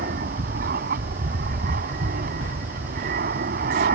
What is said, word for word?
(no speech)